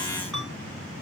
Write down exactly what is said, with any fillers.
(no speech)